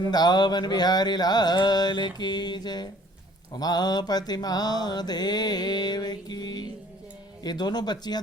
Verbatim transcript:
वृंदावन बिहारी लाल की जय, उमापति महादेव की। ये दोनों बच्चियां